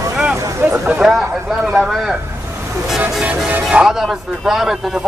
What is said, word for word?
ارتفاع حزام الامان، عدم استخدام التليفون.